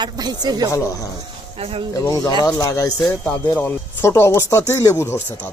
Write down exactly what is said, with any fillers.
ভালো, হ্যাঁ, এবং যারা লাগাইছে তাদের ছোট অবস্থাতেই লেবু ধরছে।